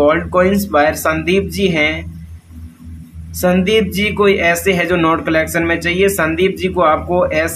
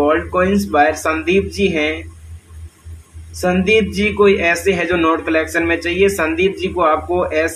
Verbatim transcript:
Gold coins buyer Sandeep ji हैं। संदीप जी कोई ऐसे है जो नोट कलेक्शन में चाहिए, संदीप जी को आपको ऐसे